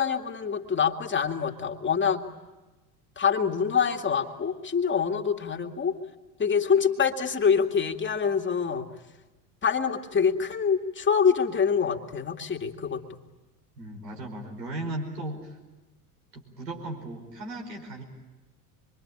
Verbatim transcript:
다녀보는 것도 나쁘지 않은 것 같아요. 워낙 다른 문화에서 왔고 심지어 언어도 다르고 되게 손짓발짓으로 이렇게 얘기하면서 다니는 것도 되게 큰 추억이 좀 되는 것 같아요. 확실히 그것도. 음, 맞아 맞아. 여행은 또, 또 무조건 뭐 편하게 다니